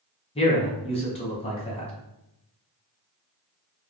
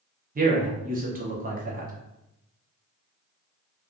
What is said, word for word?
Here, use it to look like that.